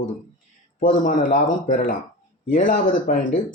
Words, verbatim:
போதும் போதுமான லாபம் பெறலாம். ஏழாவது பாயிண்ட்,